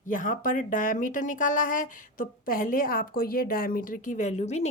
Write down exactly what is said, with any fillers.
यहाँ पर डायमीटर निकाला है तो पहले आपको ये डायमीटर की वैल्यू भी